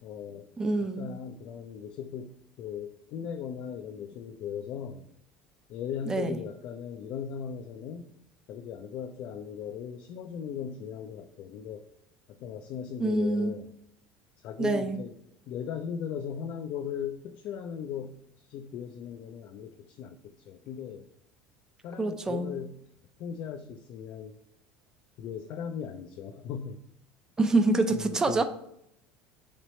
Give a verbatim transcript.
어, 음. 약간 그런 모습을 그 흉내거나 이런 모습을 보여서 얘한테 네. 약간은 이런 상황에서는 자기들이 안 좋아할 줄 아는 거를 심어주는 건 중요한 것 같아요. 근데 아까 말씀하신 대로 음. 자기 네. 내가 힘들어서 화난 거를 표출하는 것이 보여지는 거는 아무리 좋지는 않겠죠. 근데 사람이 그렇죠. 그걸 통제할 수 있으면 그게 사람이 아니죠. 그쵸, 부처죠?